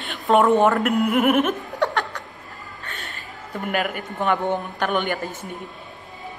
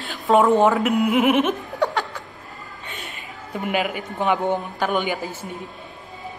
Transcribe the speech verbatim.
floor warden. Itu benar, itu gue nggak bohong. Ntar lo lihat aja sendiri.